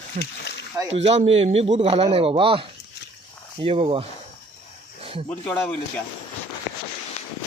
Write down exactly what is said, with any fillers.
तुझा मी मी बूट घाला नाही बाबा. ये बाबा बूट केवढा बघितलं का